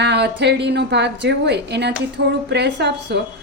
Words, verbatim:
આ હથેળીનો ભાગ જે હોય એનાથી થોડું પ્રેસ આપશો